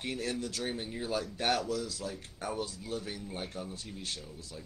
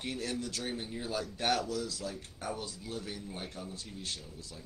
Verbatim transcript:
in the dream, and you're like, that was like, I was living like on the T V show. It was like